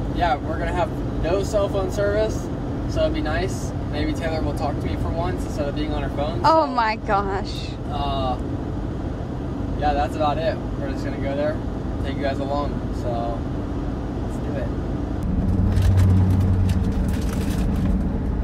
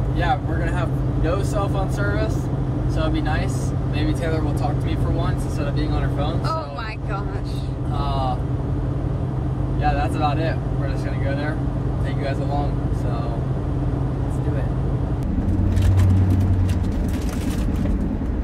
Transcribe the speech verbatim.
yeah, we're gonna have no cell phone service, so it'd be nice. Maybe Taylor will talk to me for once instead of being on her phone. Oh so, my gosh. Uh, yeah, that's about it. We're just gonna go there, take you guys along. So let's do it.